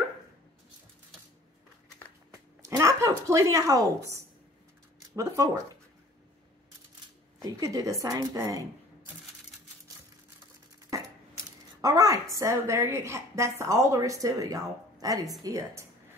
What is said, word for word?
And I poked plenty of holes with a fork. You could do the same thing. Okay. All right, so there you. That's all there is to it, y'all. That is it.